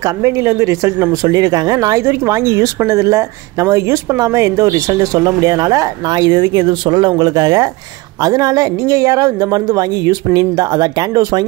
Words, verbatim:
கம்பெனிலேருந்து ரிசல்ட் நம்ம சொல்லியிருக்காங்க. நான் இது வரைக்கும் வாங்கி யூஸ் பண்ணதில்லை. நம்ம யூஸ் பண்ணாமல் எந்த ஒரு ரிசல்ட்டும் சொல்ல முடியாதனால நான் இது வரைக்கும் எதுவும் சொல்லலை உங்களுக்காக. அதனால் நீங்கள் யாராவது இந்த மருந்து வாங்கி யூஸ் பண்ணியிருந்தா, அதாவது டேன் டோஸ் வாங்கி